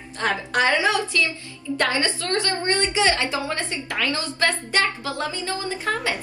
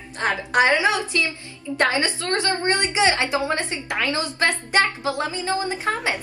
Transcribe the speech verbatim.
I, I don't know, team. Dinosaurs are really good. I don't want to say Dino's best deck, but let me know in the comments.